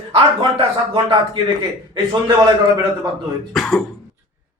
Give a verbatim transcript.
আট ঘন্টা সাত ঘন্টা আটকে রেখে এই সন্ধ্যেবেলায় তারা বেরোতে বাধ্য হয়েছে।